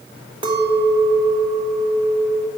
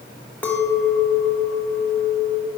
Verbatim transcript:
(no speech)